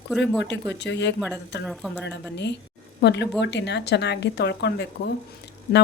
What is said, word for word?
ಕುರಿ ಬೋಟಿ ಗೊಜ್ಜು ಹೇಗೆ ಮಾಡೋದಂತ ನೋಡ್ಕೊಂಬರೋಣ ಬನ್ನಿ. ಮೊದಲು ಬೋಟಿನ ಚೆನ್ನಾಗಿ ತೊಳ್ಕೊಳ್ಬೇಕು. ನಾವು